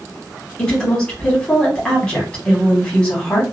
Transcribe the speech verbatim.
Into the most pitiful and abject, it will infuse a heart